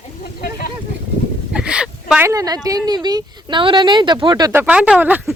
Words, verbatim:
पाहिलं ना त्यांनी बी नवरा नाही तर फोटो तर पाठवला.